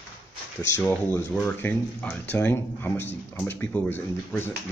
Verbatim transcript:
to show how it was working all the time. How much how much people was in the prison.